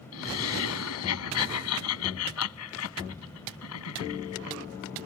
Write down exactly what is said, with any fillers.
(no speech)